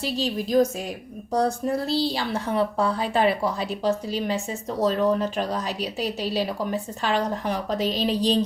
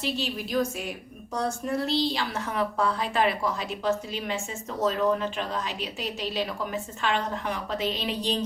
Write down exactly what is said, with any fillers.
सिगी video से personally यामना हंगकपा हाइतारेको हाइदि personally message तो ओइरो नत्रगा हाइदि अतै अतै लेनो को मेसेज थारगा हंगकपा दे एना येंग